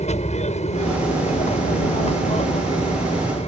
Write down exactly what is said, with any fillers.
(no speech)